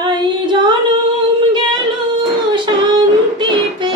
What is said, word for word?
জনম গেল শান্তি।